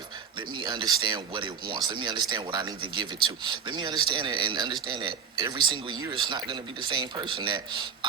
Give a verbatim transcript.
Let me understand what it wants. Let me understand what I need to give it to. Let me understand it and understand that every single year it's not going to be the same person that